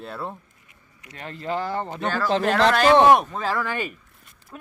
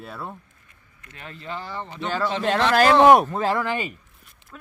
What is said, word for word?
વેરો યાર વધુ કરું વેરો નહીં હું વેરો નહીં